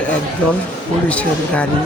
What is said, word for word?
একজন পুলিশের গাড়ি